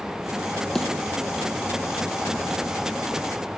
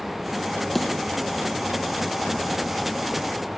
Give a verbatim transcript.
(no speech)